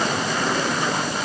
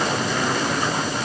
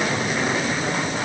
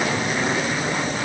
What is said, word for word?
(no speech)